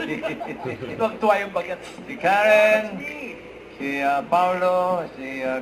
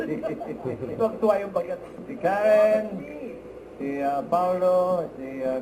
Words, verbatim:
Tuwang-tuwa yung bagat. Si Karen, si uh, Paulo, si uh,